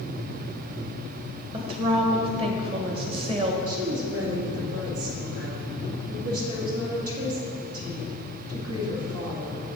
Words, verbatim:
A throb of thankfulness assailed us. She was ready with her heart sore. We wish there was no electricity to greet her father.